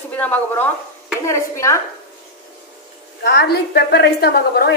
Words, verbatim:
Recipe தான் பார்க்க போறோம். என்ன ரெசிபினா garlic pepper rice தான் பார்க்க போறோம்.